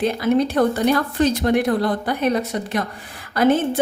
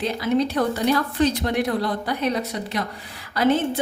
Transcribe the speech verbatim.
आणि मी ठेवताना हा फ्रीजमध्ये ठेवला होता हे लक्षात घ्या. आणि